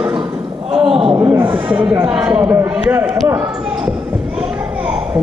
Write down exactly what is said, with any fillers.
Oh! Coming back, it's coming back. You got it, come on.